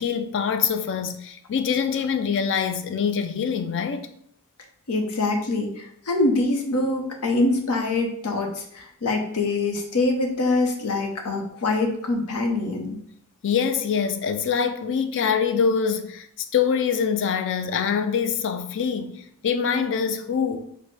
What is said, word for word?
heal parts of us we didn't even realize needed healing, right? Exactly. And these book I inspired thoughts like they stay with us like a quiet companion. Yes, yes, it's like we carry those stories inside us and they softly remind us who